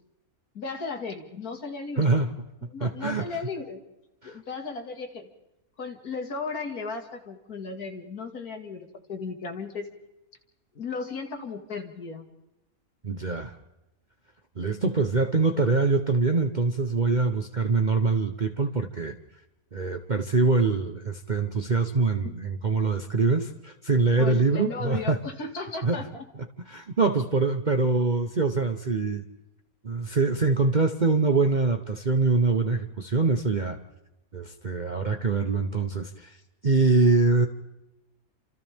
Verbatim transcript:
Véase la serie, no se lea el libro. No, no se lea el libro. Véase la serie que con, le sobra y le basta con, con la serie. No se lea el libro porque definitivamente es, lo siento como pérdida. Ya. Listo, pues ya tengo tarea yo también, entonces voy a buscarme Normal People porque eh, percibo el este, entusiasmo en, en cómo lo describes, sin leer pues, el libro. El odio. No, pues, por, pero sí, o sea, si, si, si encontraste una buena adaptación y una buena ejecución, eso ya este, habrá que verlo entonces. Y